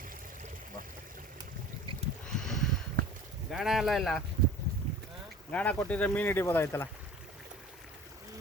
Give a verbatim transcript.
ಗಾಣ ಎಲ್ಲ ಇಲ್ಲ ಗಾಣ ಕೊಟ್ಟಿದ್ರೆ ಮೀನು ಹಿಡಿಬೋದಾಯ್ತಲ್ಲ.